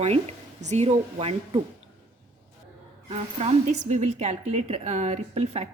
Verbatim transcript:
zero point zero one two. Uh, from this we will calculate uh, ripple factor